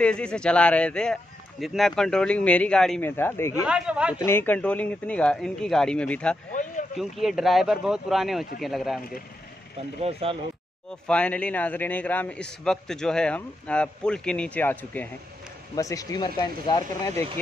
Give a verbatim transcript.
तेजी से चला रहे थे, जितना कंट्रोलिंग मेरी गाड़ी में था देखिए उतनी ही कंट्रोलिंग इतनी गा, इनकी गाड़ी में भी था, क्योंकि ये ड्राइवर बहुत पुराने हो चुके हैं, लग रहा है मुझे पंद्रह साल हो। तो फाइनली नाज़रीन इकराम इस वक्त जो है हम पुल के नीचे आ चुके हैं, बस स्टीमर का इंतज़ार कर रहे हैं। देखिए